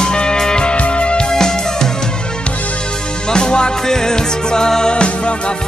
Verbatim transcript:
Mama, wipe this blood from my